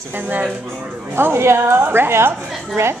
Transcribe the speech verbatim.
And then, oh, yeah, red, yeah. red.